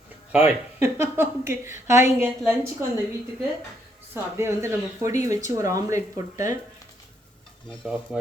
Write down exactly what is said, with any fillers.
Hi. Okay ஹாய்ங்க. லஞ்சுக்கு வந்த வீட்டுக்கு. ஸோ அப்படியே வந்து நம்ம பொடி வச்சு ஒரு ஆம்லேட் போட்டேன்.